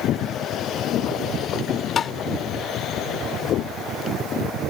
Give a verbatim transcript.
(no speech)